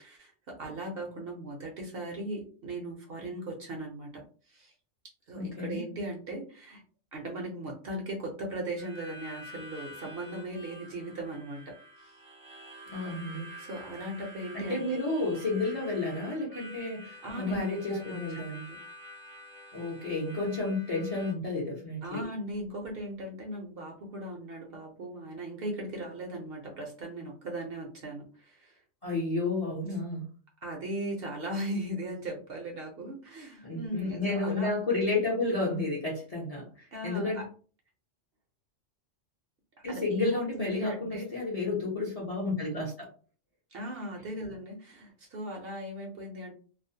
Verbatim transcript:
So, అలా కాకుండా మొదటిసారి నేను ఫారిన్‌కొచ్చాననమాట. So, okay. ఇక్కడేంటి అంటే, అంటే మనకి మొత్తానికే కొత్త ప్రదేశం కదండీ! అసలు సంబంధమే లేని జీవితం అనమాట. అవునండి. సో, అలాంటప్పుడు ఏంటి అంటే అంటే మీరు సింగిల్‌గా వెళ్లారా? లేకంటే ఆ! నేను మ్యారేజ్ సింగిల్‌గానే చేసుకొని వెళ్లారా? వచ్చానండి. ఓకే. ఇంకొంచెం టెన్షన్ ఉంటది ఆ! డెఫినైట్‌లీ. అండి. ఇంకొకటేంటంటే నాకు బాబు కూడా ఉన్నాడు. బాబు, ఆయన ఇంకా ఇక్కడికి రాలేదనమాట. ప్రస్తుతానికి నేనొక్కదాన్నే వచ్చాను. అయ్యో! అవునా? అది చాలా ఇది అని చెప్పాలి నాకు. హుహు. హ్మ్. సో, నేను అలా నాకు రిలేటబుల్‌గా ఉంది ఇది ఖచ్చితంగా. ఆ! ఎందుకంటే అ అలా సింగిల్‌గా ఉండి పెళ్లి ఏమవుతుంది కాకుండా అంటే వస్తే అది వేరు దూకుడు స్వభావం ఉంటది కాస్త. ఆ! అదే గదండీ. సో, అలా ఏమైపోయింది అన్